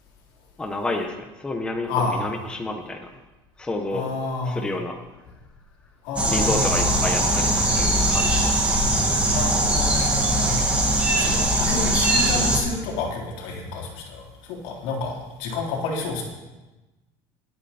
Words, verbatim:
あ、長いですね。その南の方、南のあ島みたいな、想あ、像するようなあ、リゾートがいっぱいあったりする感じです。あ、あ、そっか。で、診断するとか結構大変か、そしたら。そうか、なんか、時間かかりそうですね。